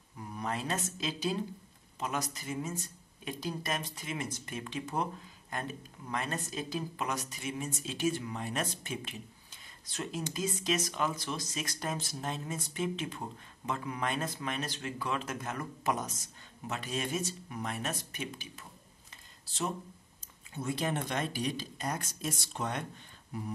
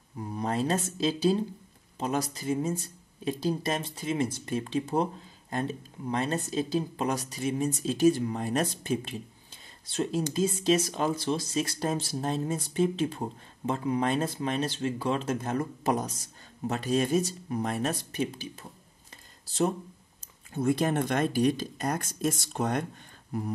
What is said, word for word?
minus eighteen plus three means eighteen times three means fifty-four, and minus eighteen plus three means it is minus fifteen. So in this case also six times nine means fifty-four, but minus minus we got the value plus, but here is minus fifty-four. So we can write it x square